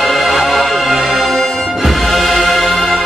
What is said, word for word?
(no speech)